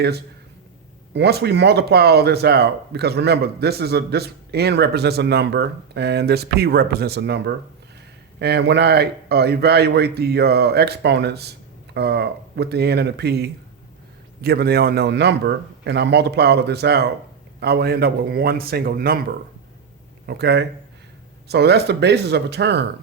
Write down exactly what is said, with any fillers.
is once we multiply all of this out, because remember, this is a this n represents a number and this p represents a number. And when I uh, evaluate the uh, exponents uh, with the n and the p, given the unknown number, and I multiply all of this out, I will end up with one single number, okay? So that's the basis of a term.